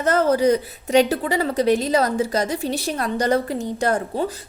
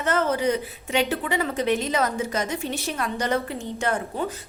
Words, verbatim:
அதான் ஒரு த்ரெட்டு கூட நமக்கு வெளியில் வந்திருக்காது. ஃபினிஷிங் அந்தளவுக்கு நீட்டாக இருக்கும்.